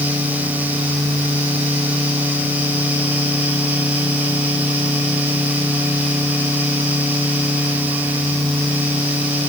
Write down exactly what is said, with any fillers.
(no speech)